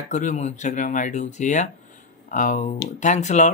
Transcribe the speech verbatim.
करिवे मो Instagram ID होची या। Thanks a lot.